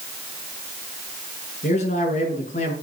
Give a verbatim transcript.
Here's an eye we're able to clamp